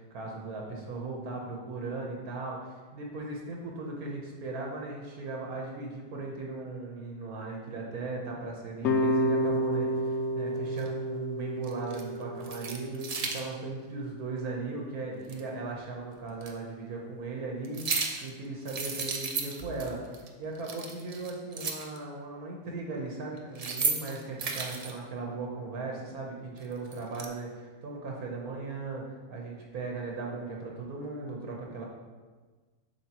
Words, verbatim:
caso da pessoa voltar procurando e tal. Depois desse tempo todo que a gente esperava, né, a gente chegava a dividir, porém teve um menino lá, né, que ele até tá pra sair da empresa, ele acabou, né, né fechando um bem bolado ali com a camareira, e ficava entre os dois ali, o que ela achava, no caso, ela dividia com ele ali, e que ele sabia que ele dividia com ela. E acabou que gerou assim, uma, uma, uma intriga ali, sabe? Ninguém mais quer ficar naquela, naquela boa conversa, sabe? Que a gente chega no trabalho, né? Toma um café da manhã, a gente pega, né, dá bom dia pra todo mundo, troca aquela